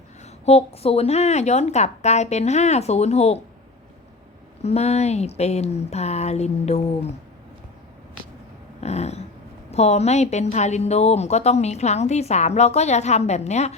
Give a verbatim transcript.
หกศูนย์ห้าย้อนกลับกลายเป็นห้าศูนย์หกไม่เป็นพาลินโดมอ่าพอไม่เป็นพาลินโดมก็ต้องมีครั้งที่สามเราก็จะทำแบบเนี้ย